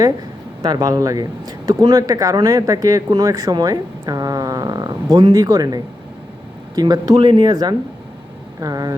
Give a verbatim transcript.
তার ভালো লাগে। তো কোনো একটা কারণে তাকে কোনো এক সময় বন্দি করে নেয় কিংবা তুলে নিয়ে যান